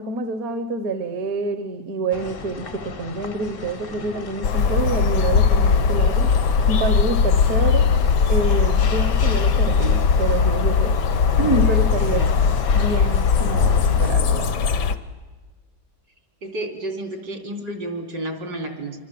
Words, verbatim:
como esos hábitos de leer y, y bueno, que, que te concentres y todo eso, creo que es algo muy complejo, la ayuda a la gente que lo hace, me parece súper chévere, eh, yo no sé lo que hacer, pero sí yo creo, pero estaría bien, no, es que yo siento que influye mucho en la forma en la que nos